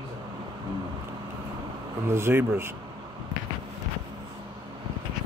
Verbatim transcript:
And the zebras.